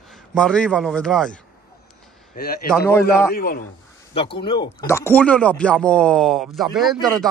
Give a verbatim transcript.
Ma arrivano, vedrai. E, e da, da noi là... arrivano? Da Cuneo? Da Cuneo ne abbiamo da vendere, da